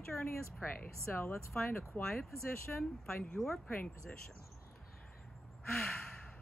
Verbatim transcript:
Journey is pray. So let's find a quiet position, find your praying position.